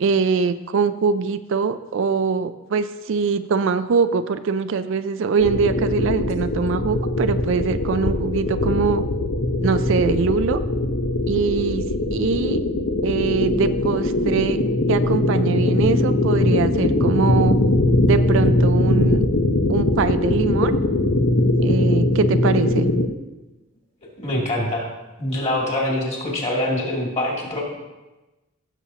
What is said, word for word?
eh, con juguito o pues si toman jugo, porque muchas veces hoy en día casi la gente no toma jugo, pero puede ser con un juguito como, no sé, de lulo y, y eh, de postre que acompañe bien eso, podría ser como de pronto un, un pie de limón. Eh, ¿qué te parece? Me encanta. Yo la otra vez escuché hablando de un pie que